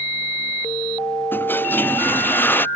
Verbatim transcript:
(no speech)